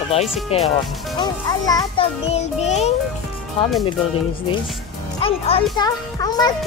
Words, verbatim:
A bicycle. And a lot of buildings. How many buildings is this? And also, how much